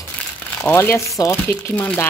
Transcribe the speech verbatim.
Olha só o que que mandaram.